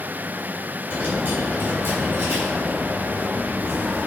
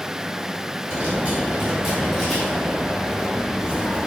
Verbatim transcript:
(no speech)